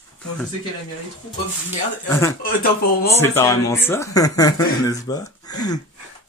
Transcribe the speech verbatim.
Moi je sais qu'elle aime bien les trous. Oh merde, euh, autant pour moi. C'est apparemment ça, n'est-ce pas?